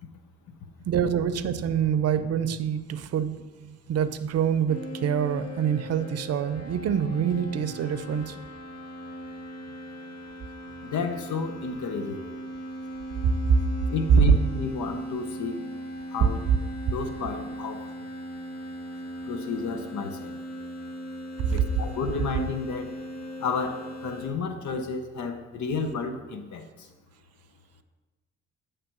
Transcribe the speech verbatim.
There's a richness and vibrancy to food that's grown with care and in healthy soil. You can really taste the difference. That's so encouraging. It makes me want to seek out those kind of procedures myself. It's a good reminding that our consumer choices have real world impacts.